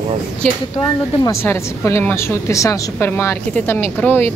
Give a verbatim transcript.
Και το άλλο δεν μας άρεσε πολύ μασούτι σαν σούπερ μάρκετ, ήταν μικρό.